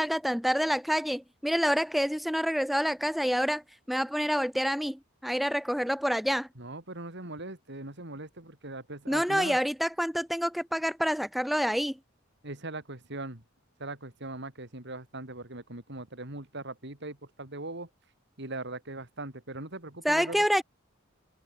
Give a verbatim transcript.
salga tan tarde a la calle. Mire la hora que es y usted no ha regresado a la casa y ahora me va a poner a voltear a mí, a ir a recogerlo por allá. No, pero no se moleste, no se moleste porque apenas, No, no, y apenas ahorita cuánto tengo que pagar para sacarlo de ahí. esa es la cuestión. Esa es la cuestión, mamá, que siempre es bastante porque me comí como tres multas rapidito ahí por estar de bobo y la verdad que es bastante. Pero no te preocupes, yo ¿Sabe lo, qué, Brian?